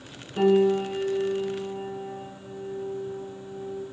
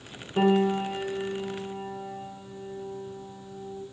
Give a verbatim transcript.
(no speech)